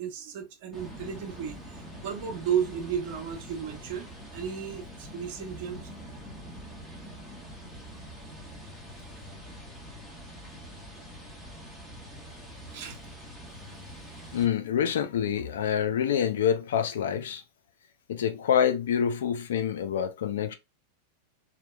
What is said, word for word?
in such an intelligent way. What about those Indian dramas you mentioned? Any recent gems? Mm, recently, I really enjoyed Past Lives. It's a quite beautiful film about connect-